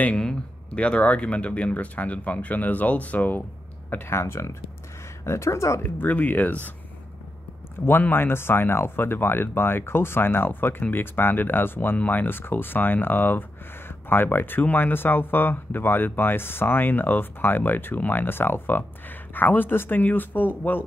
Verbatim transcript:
thing, the other argument of the inverse tangent function, is also a tangent. And it turns out it really is. one minus sine alpha divided by cosine alpha can be expanded as one minus cosine of pi by two minus alpha divided by sine of pi by two minus alpha. How is this thing useful? Well,